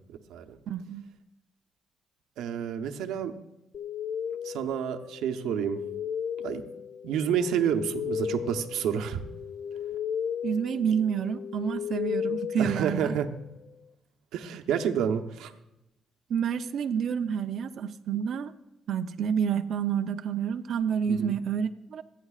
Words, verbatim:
vesaire. Hı hı. Ee, mesela sana şey sorayım. Ay, yüzmeyi seviyor musun? Mesela çok basit bir soru. Yüzmeyi bilmiyorum ama seviyorum kıyılarda. Gerçekten mi? Mersin'e gidiyorum her yaz aslında tatile. Bir ay falan orada kalıyorum. Tam böyle Hı hı. yüzmeyi öğreniyorum.